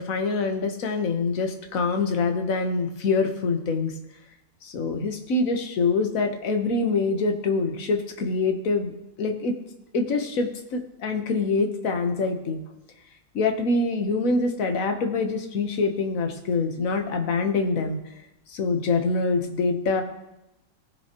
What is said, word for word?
final understanding just calms rather than fearful things. So history just shows that every major tool shifts creative, like it it just shifts the, and creates the anxiety. Yet we humans just adapt by just reshaping our skills, not abandoning them. So journals, data,